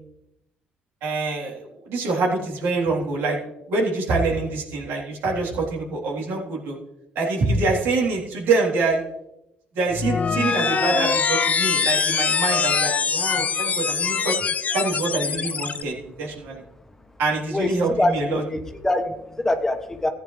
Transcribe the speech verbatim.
uh, this your habit is very wrong. Oh. Like, where did you start learning this thing? Like, you start just cutting people off. It's not good though. Like, if, if they are saying it to them, they are they are seeing, seeing it as a bad habit. But to me, like in my mind, I'm like, wow, thank God. I mean, because that is what I really wanted intentionally, and it is So really it's true helping that me a they, lot. they trigger you. Is it that they are triggered?